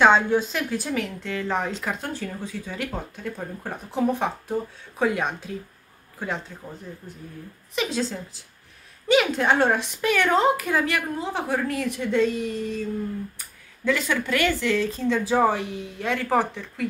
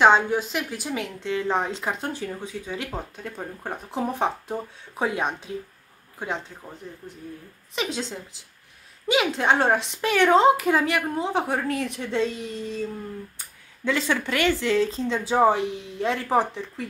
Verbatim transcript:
taglio semplicemente la, il cartoncino con scritto Harry Potter e poi l'ho incollato come ho fatto con gli altri, con le altre cose, così semplice semplice. Niente, allora spero che la mia nuova cornice dei, delle sorprese Kinder Joy Harry Potter qui